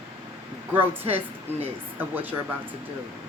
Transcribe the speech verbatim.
grotesqueness of what you're about to do.